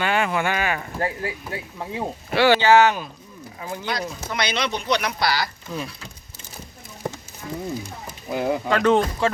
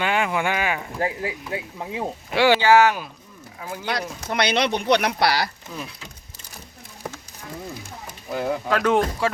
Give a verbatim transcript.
นะหัวหน้าเล็กเล็กเล็กมังยิ้วเออยางมังยิ้วสมัยน้อยผมกวดน้ำป่าอืมเออกระดูก